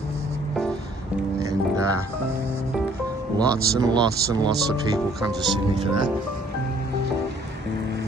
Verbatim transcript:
And uh, lots and lots and lots of people come to Sydney for that.